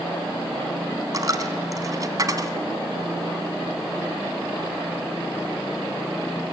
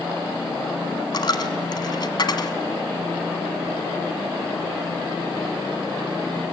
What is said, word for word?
(no speech)